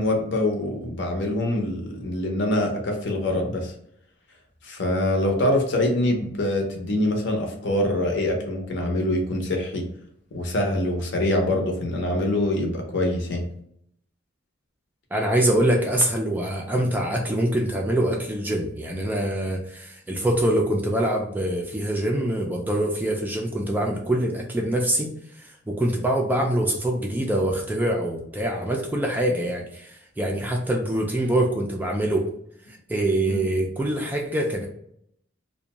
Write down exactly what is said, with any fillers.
وجبة وبعملهم لأن أنا أكفي الغرض بس. فلو تعرف تساعدني بتديني مثلا أفكار إيه أكل ممكن أعمله يكون صحي وسهل وسريع برضه في إن أنا أعمله يبقى كويس يعني. انا عايز اقول لك اسهل وامتع اكل ممكن تعمله اكل الجيم. يعني انا الفتره اللي كنت بلعب فيها جيم بتدرب فيها في الجيم كنت بعمل كل الاكل بنفسي، وكنت بقعد بعمل وصفات جديده واختراع وبتاع، عملت كل حاجه يعني. يعني حتى البروتين بار كنت بعمله. إيه كل حاجه كانت